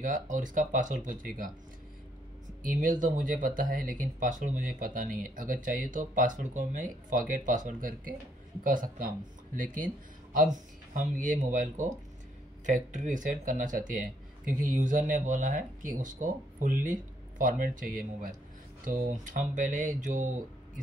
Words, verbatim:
और इसका पासवर्ड पूछेगा। ईमेल तो मुझे पता है लेकिन पासवर्ड मुझे पता नहीं है। अगर चाहिए तो पासवर्ड को मैं फॉरगेट पासवर्ड करके कर सकता हूँ, लेकिन अब हम ये मोबाइल को फैक्ट्री रीसेट करना चाहते हैं क्योंकि यूज़र ने बोला है कि उसको फुल्ली फॉर्मेट चाहिए मोबाइल। तो हम पहले जो